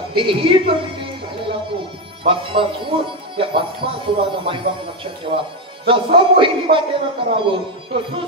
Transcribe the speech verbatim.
ही प्रगती झालेला तो भस्मासूर, त्या भस्मासुरानं मायबाप लक्षात ठेवा, जसं मोहिनी मातेनं करावं तसं